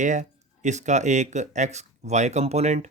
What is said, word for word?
है इसका एक एक्स वाई कंपोनेंट